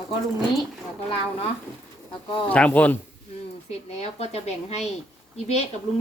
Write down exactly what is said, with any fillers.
แล้วก็ลุงนี้แล้วก็เราเนาะแล้วก็สามคนอืมเสร็จแล้วก็จะแบ่งให้อีเบะกับลุง